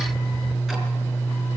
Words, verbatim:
(no speech)